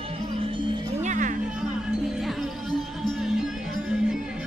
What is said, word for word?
Minyak ah. Minyak.